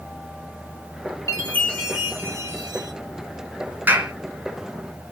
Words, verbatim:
(no speech)